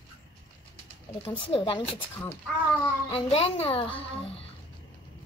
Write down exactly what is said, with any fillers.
It becomes slow. That means it's calm. And then uh,